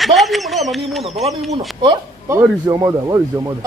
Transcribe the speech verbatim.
Baba ni mo no ma ni mo no. Baba ni mo no. Oh? Where is your mother? Where is your mother?